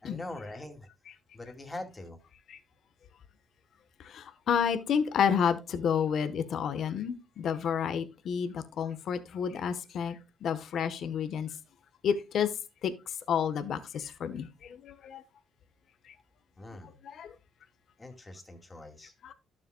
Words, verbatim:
I know, right? But if you had to, I think I'd have to go with Italian. The variety, the comfort food aspect, the fresh ingredients, it just ticks all the boxes for me. hmm, interesting choice.